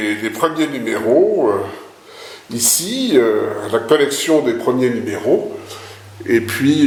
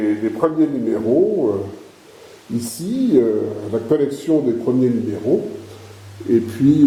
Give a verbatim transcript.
Les premiers numéros, euh, ici, euh, la collection des premiers numéros, et puis